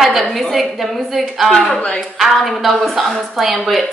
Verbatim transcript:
The music, the music, um, I don't even know what song was playing, but